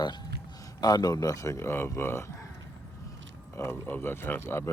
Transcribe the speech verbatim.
I know nothing of uh, of, of that kind of stuff. I've been